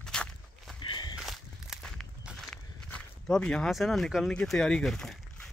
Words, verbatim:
तो अब यहाँ से ना निकलने की तैयारी करते हैं।